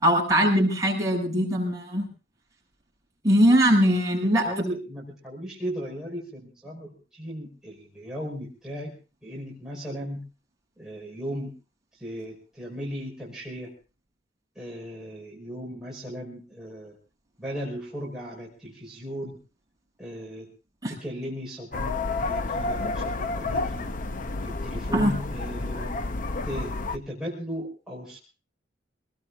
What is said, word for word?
او اتعلم حاجه جديده. ما يعني لا ما بتحاوليش ليه تغيري في نظام الروتين اليومي بتاعك، بانك مثلا يوم تعملي تمشيه، يوم مثلا بدل الفرجه على التلفزيون تكلمي صديق التليفون، تتبادلوا أوصاف